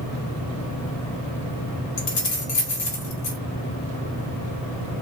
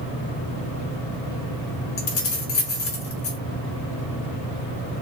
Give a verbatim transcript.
(no speech)